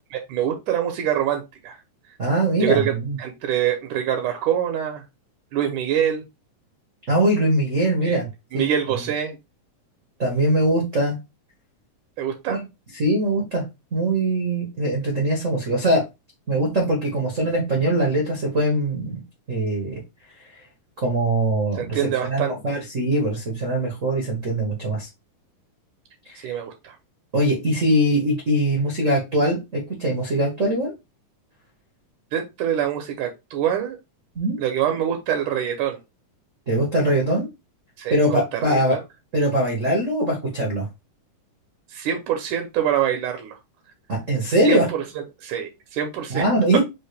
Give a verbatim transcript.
Me, me gusta la música romántica. Ah, Yo creo mira. que entre Ricardo Arjona, Luis Miguel, Ah, uy, Luis Miguel, eh, mira. Sí, Miguel también, Bosé, también me gusta. ¿te gusta? Uy, sí, me gusta. Muy eh, entretenida esa música. O sea, me gusta porque como son en español, las letras se pueden eh, Se como entiende recepcionar mejor, bastante. sí, pues, recepcionar mejor y se entiende mucho más. Sí, me gusta. Oye, ¿y si y, y música actual? ¿Escucháis música actual igual? Dentro de la música actual, ¿Mm? lo que más me gusta es el reggaetón. ¿Te gusta el reggaetón? Sí, ¿Pero me para gusta el pa, reggaetón. pa- pero para bailarlo o para escucharlo? cien por ciento para bailarlo. Ah, ¿en serio? cien por ciento, sí, cien por Ah, ciento. ¿y?